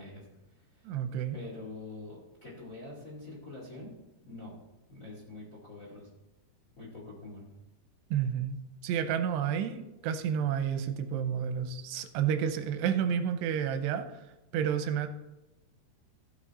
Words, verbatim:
Ok. Pero que tú veas en circulación, no, es muy poco verlos, muy poco común. Ujú. Sí, acá no hay, casi no hay ese tipo de modelos. S- De que se- es lo mismo que allá, pero se me, ha-